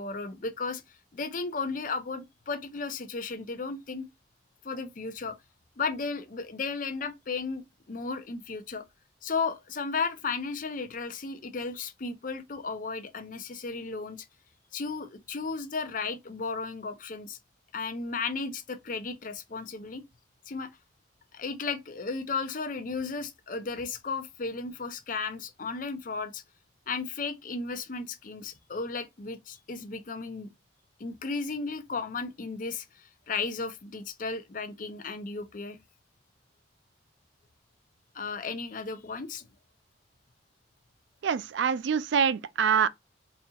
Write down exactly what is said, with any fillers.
borrowed because they think only about particular situation. They don't think for the future, but they'll they'll end up paying more in future. So somewhere financial literacy, it helps people to avoid unnecessary loans, choo- choose the right borrowing options, and manage the credit responsibly. See, my, it like it also reduces uh, the risk of failing for scams, online frauds, and fake investment schemes, uh, like which is becoming increasingly common in this rise of digital banking and U P I. Uh, any other points? Yes, as you said, uh,